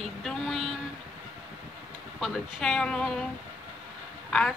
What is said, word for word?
doing for the channel. I